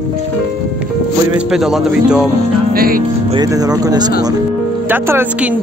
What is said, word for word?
Poďme späť do ľadový dom o jeden rok neskôr. Tatranský